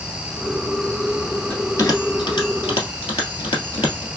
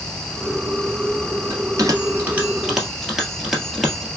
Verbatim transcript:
(no speech)